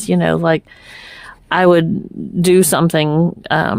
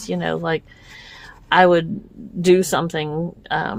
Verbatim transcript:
you know, like I would do something um,